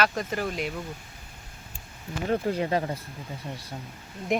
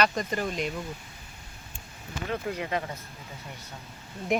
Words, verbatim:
कचरवले बघू तुझ्या दगडा दे